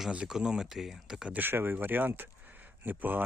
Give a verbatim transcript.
Можна зекономити, така дешевий варіант, непоганий.